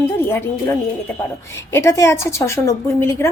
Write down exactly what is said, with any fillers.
সুন্দর ইয়াররিংগুলো নিয়ে নিতে পারো। এটাতে আছে ছশো নব্বই মিলিগ্রাম